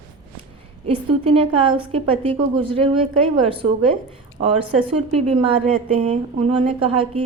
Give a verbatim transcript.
स्तुति ने कहा उसके पति को गुजरे हुए कई वर्ष हो गए और ससुर भी बीमार रहते हैं। उन्होंने कहा कि